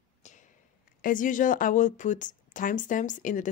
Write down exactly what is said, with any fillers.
As usual, I will put timestamps in the